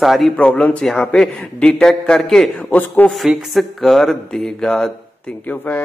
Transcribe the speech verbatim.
सारी प्रॉब्लम्स यहाँ पे डिटेक्ट करके उसको फिक्स कर देगा। Thank you friends.